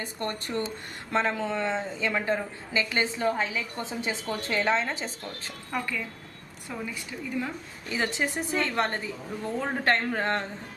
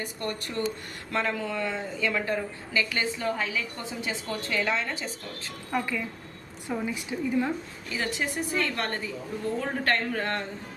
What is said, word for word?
చేసుకోవచ్చు, మనము ఏమంటారు నెక్లెస్లో హైలైట్ కోసం చేసుకోవచ్చు, ఎలా అయినా చేసుకోవచ్చు. ఓకే, సో నెక్స్ట్ ఇది మ్యామ్, ఇది వచ్చేసేసి వాళ్ళది ఓల్డ్ టైం